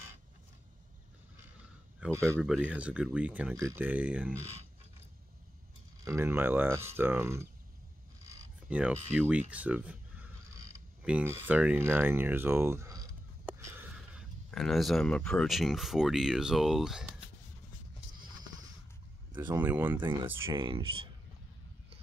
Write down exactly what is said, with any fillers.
I hope everybody has a good week and a good day, and I'm in my last, um, you know, few weeks of being thirty-nine years old, and as I'm approaching forty years old, there's only one thing that's changed.